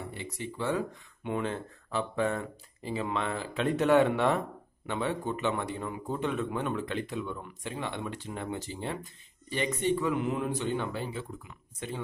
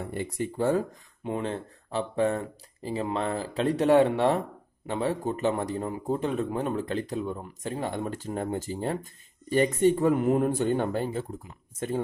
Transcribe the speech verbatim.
x equal மூணு. அப்போ இங்கே ம கழித்தலாக இருந்தால் நம்ம கூட்டலாக மாற்றிக்கணும். கூட்டல் இருக்கும்போது நம்மளுக்கு கழித்தல் வரும். சரிங்களா? அது மட்டும் சின்ன வச்சுக்கிங்க. x equal மூணுன்னு சொல்லி நம்ம இங்கே கொடுக்கணும். சரிங்களா?